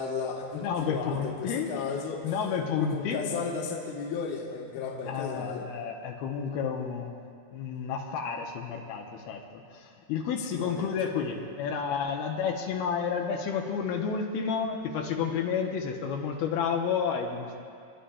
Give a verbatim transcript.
nove punti, nove punti. Passare da sette milioni è un gran bel casale. È comunque un, un affare sul mercato, certo. Il quiz si conclude qui, era, la decima, era il decimo turno ed ultimo, ti faccio i complimenti, sei stato molto bravo, hai